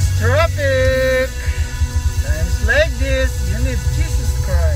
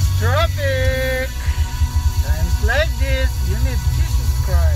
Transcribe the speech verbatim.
traffic. Times like this, you need Jesus Christ.